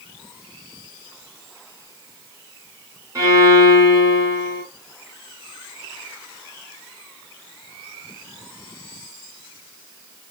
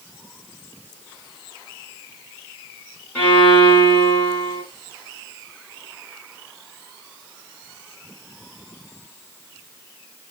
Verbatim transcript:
(no speech)